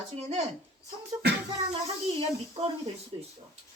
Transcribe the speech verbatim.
나중에는 성숙한 사랑을 하기 위한 밑거름이 될 수도 있어.